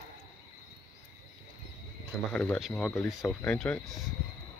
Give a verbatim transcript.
I'm back at the Wrexham Harbour South entrance.